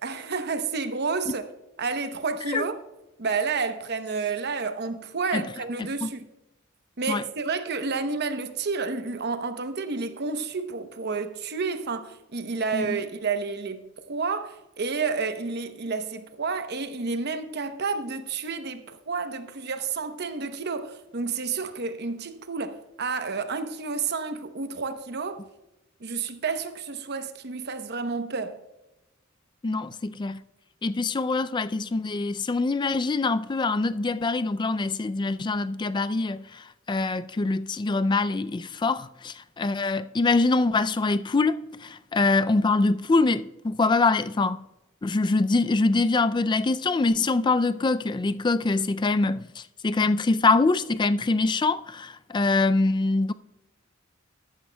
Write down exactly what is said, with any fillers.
assez grosses, allez, trois kilos, bah là, elles prennent, euh, là, en poids, elles prennent le dessus. Mais Ouais. c'est vrai que l'animal, le tigre, lui, en, en tant que tel, il est conçu pour, pour euh, tuer. Enfin, il, il a, euh, Mhm. il a les, les proies et euh, il est, il a ses proies et il est même capable de tuer des proies de plusieurs centaines de kilos. Donc c'est sûr qu'une petite poule à euh, un virgule cinq kg ou trois kilos, je suis pas sûre que ce soit ce qui lui fasse vraiment peur. Non, c'est clair. Et puis si on revient sur la question des... Si on imagine un peu un autre gabarit, donc là on a essayé d'imaginer un autre gabarit euh, euh, que le tigre mâle est, est fort. Euh, imaginons on va sur les poules. Euh, on parle de poules, mais pourquoi pas parler... Enfin, je, je, dis- je dévie un peu de la question, mais si on parle de coqs, les coqs c'est quand même, c'est quand même très farouche, c'est quand même très méchant. Euh,